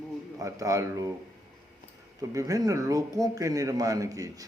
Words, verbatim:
पाताल लोक, तो विभिन्न लोकों के निर्माण की इच्छा।